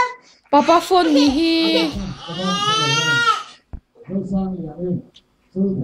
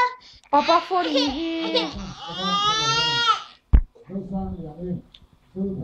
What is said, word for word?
Papa phone ni hi